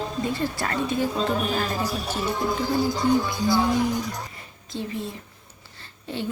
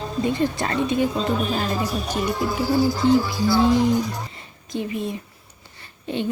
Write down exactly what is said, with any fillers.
দেখছো চারিদিকে কত দোকান, আর দেখো চিলি একটুখানি কি ভিড় কি ভিড়। এইগুলো